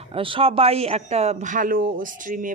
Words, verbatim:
সবাই একটা ভালো স্ট্রিমে